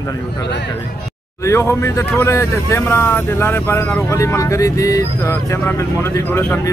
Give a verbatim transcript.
यो हो mir de tole de semra de lare bare na rogli malgari di semra mil monadi tole tamir